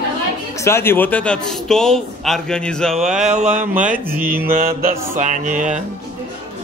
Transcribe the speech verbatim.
Кстати, вот этот стол организовала Мадина Дасания.